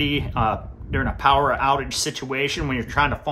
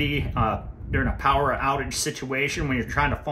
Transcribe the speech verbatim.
Uh, during a power outage situation when you're trying to